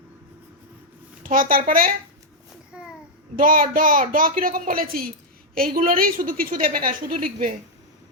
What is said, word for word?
ঠ তারপরে ড ড ড কিরকম বলেছি? এইগুলোরই শুধু কিছু দেবে না, শুধু লিখবে।